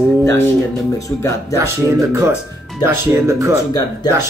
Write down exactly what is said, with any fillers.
Dashi in the mix, we got Dashi in the cut. Dashi in the cut. We got Dashi.